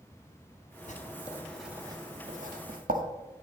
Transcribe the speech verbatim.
(no speech)